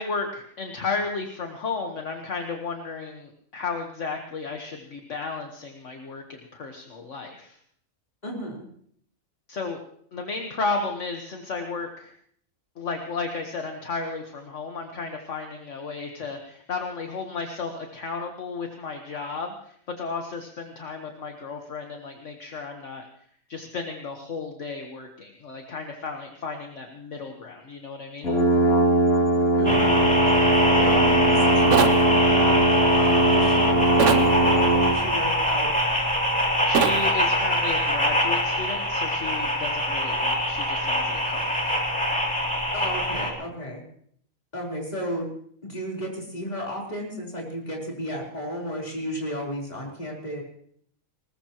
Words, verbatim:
work entirely from home, and I'm kind of wondering how exactly I should be balancing my work and personal life. Mhm. So the main problem is since I work like like I said entirely from home, I'm kind of finding a way to not only hold myself accountable with my job, but to also spend time with my girlfriend and like make sure I'm not just spending the whole day working. Like kind of finding finding that middle ground, you know what I mean? She is currently a graduate student, so she doesn't really work. She just has a car. Oh, okay, okay. Okay, so do you get to see her often since, like, you get to be at home, or is she usually always on campus?